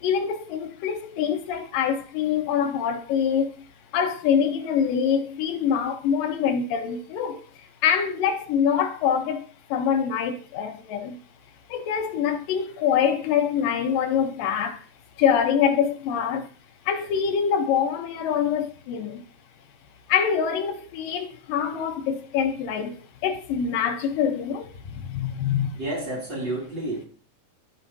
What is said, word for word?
Even the simplest things like ice cream on a hot day or swimming in a lake feel mo- monumental, you know. And let's not forget summer nights as well. Like there's nothing quite like lying on your back, staring at the stars, and feeling the warm air on your skin, and hearing a faint hum of distant life. It's magical, you know. Yes, absolutely.